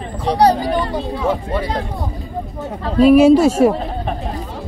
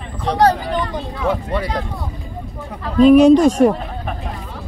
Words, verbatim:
人間と一緒。